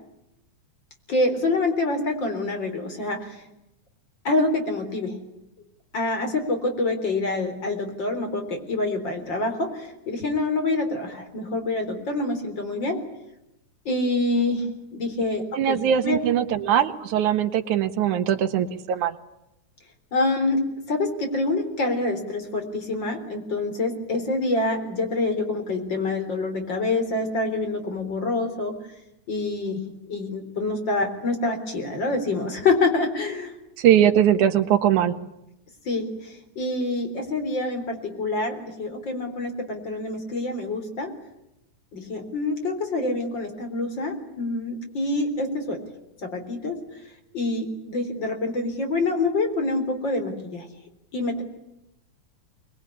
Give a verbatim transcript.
que solamente basta con un arreglo, o sea, algo que te motive. Ah, hace poco tuve que ir al al doctor, me acuerdo que iba yo para el trabajo y dije: "No, no voy a ir a trabajar, mejor voy al doctor, no me siento muy bien". Y dije: ¿Tienes "Okey, días voy a". sintiéndote mal o solamente que en ese momento te sentiste mal? Am, ¿sabes qué? Traigo una carga de estrés fuertísima, entonces ese día ya traía yo como que el tema del dolor de cabeza, estaba yo viendo como borroso y y pues no estaba no estaba chida, ¿no? Decimos. Sí, ya te sentías un poco mal. Sí, y ese día en particular dije: "Okey, me voy a poner este pantalón de mezclilla, me gusta". Dije: "Mm, creo que se vería bien con esta blusa, mm, y este suéter, zapatitos". Y dije de repente dije: "Bueno, me voy a poner un poco de maquillaje", y me